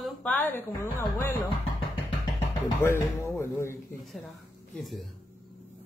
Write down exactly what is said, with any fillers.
de un padre, como de un abuelo. ¿El padre de un abuelo? ¿Quién será? ¿Quién será?